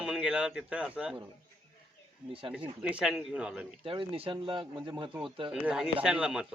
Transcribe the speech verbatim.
म्हणून गेलेला तिथं असं निशाण निशाण घेऊन आलो मी. त्यावेळी निशाणला म्हणजे महत्व होतं, निशाणला महत्व